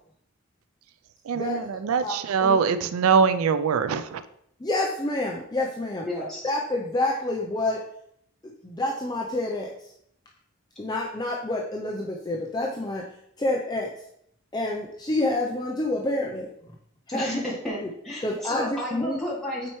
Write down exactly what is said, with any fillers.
And that, in a nutshell, it's knowing your worth. Yes, ma'am. Yes, ma'am. Yes. That's exactly what, that's my TEDx. Not not what Elizabeth said, but that's my TEDx. And she has one too, apparently. So I, I will put my